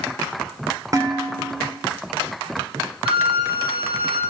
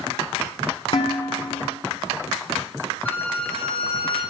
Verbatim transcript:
(no speech)